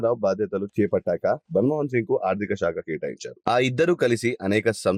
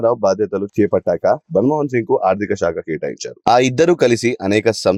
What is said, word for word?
రావు బాధ్యతలు చేపట్టాక మన్మోహన్ సింగ్ కు ఆర్థిక శాఖ కేటాయించారు. ఆ ఇద్దరు కలిసి అనేక